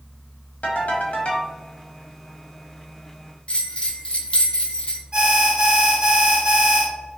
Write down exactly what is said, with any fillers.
(no speech)